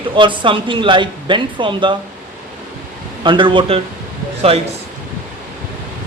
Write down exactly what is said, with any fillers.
or something like bent from the underwater sides.